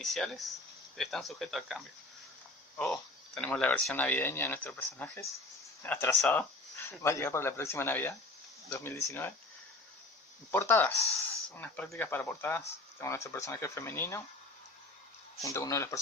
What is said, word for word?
iniciales están sujetos a cambio. Oh, tenemos la versión navideña de nuestros personajes, atrasado. Va a llegar para la próxima Navidad, dos mil diecinueve. Portadas, unas prácticas para portadas. Tenemos nuestro personaje femenino, junto con uno de los personajes